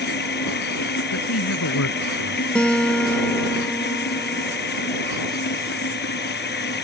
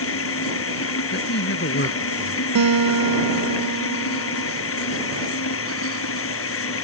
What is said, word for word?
Let me have a look.